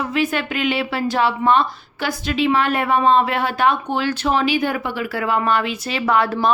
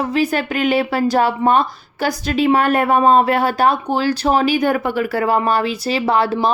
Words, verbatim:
છવ્વીસ એપ્રિલે પંજાબમાં કસ્ટડીમાં લેવામાં આવ્યા હતા। કુલ છની ધરપકડ કરવામાં આવી છે। બાદમાં